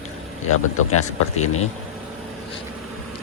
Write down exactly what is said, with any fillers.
Ya, bentuknya seperti ini.